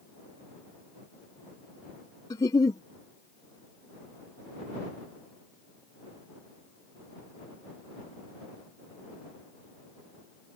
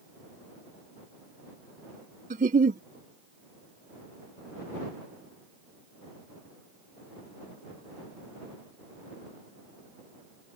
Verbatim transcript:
(no speech)